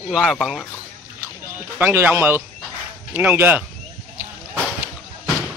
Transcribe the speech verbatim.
Qua phần bắn vô trong mừ ngon chưa.